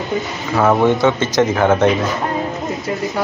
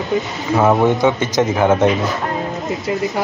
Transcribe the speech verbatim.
हाँ वही तो पिक्चर दिखा रहा था इन्हें, पिक्चर दिखा